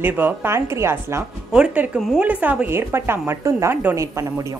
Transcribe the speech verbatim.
Liver, பான்கிரியாஸ்லாம் ஒருத்தருக்கு மூளை சாவு ஏற்பட்டா மட்டும்தான் டொனேட் பண்ண முடியும்.